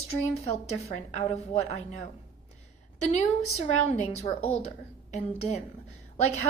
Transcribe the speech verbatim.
This dream felt different out of what I know. The new surroundings were older and dim, like how